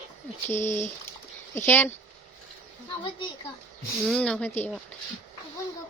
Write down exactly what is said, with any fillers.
โอเคไอ้แคนน้องพจิก่อนอืมน้องพจิบอก